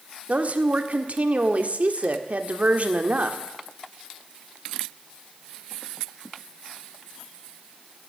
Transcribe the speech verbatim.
Those who were continually seasick had diversion enough.